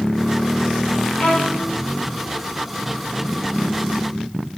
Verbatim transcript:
(no speech)